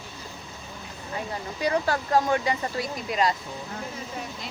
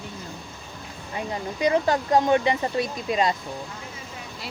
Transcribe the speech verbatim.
Ay, ganun. Pero pagka more than sa twenty piraso,